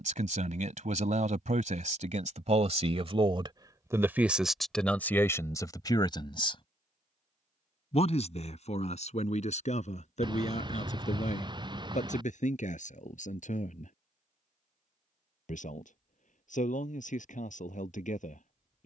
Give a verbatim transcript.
concerning it was a louder protest against the policy of Laud than the fiercest denunciations of the Puritans. What is there for us when we discover that we are out of the way, but to bethink ourselves and turn? Result, so long as his castle held together,